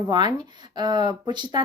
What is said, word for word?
Почитати